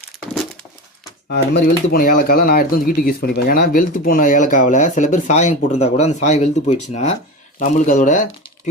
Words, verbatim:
அந்த மாதிரி வெளுத்து போன ஏலக்காயில் நான் எடுத்து வந்து வீட்டுக்கு யூஸ் பண்ணிப்பேன். ஏன்னா வெளுத்து போன ஏலக்காவில் சில பேர் சாயம் போட்டிருந்தா கூட அந்த சாயம் வெளுத்து போயிடுச்சுன்னா நம்மளுக்கு அதோட